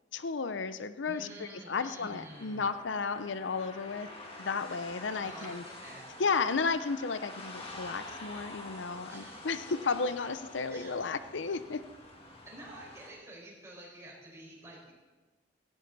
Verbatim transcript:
chores or groceries. I just wanna knock that out and get it all over with that way, then I can yeah, and then I can feel like I can relax more even though I'm probably not necessarily relaxing.